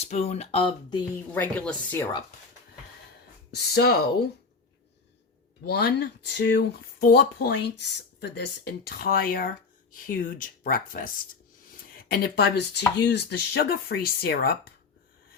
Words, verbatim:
spoon of the regular syrup. So, one, two, four points for this entire huge breakfast. And if I was to use the sugar-free syrup,